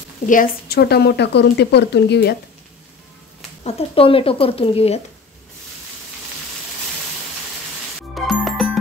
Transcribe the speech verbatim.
Gas छोटा मोठा करून ते परतून घेऊयात. आता टोमॅटो परतून घेऊयात.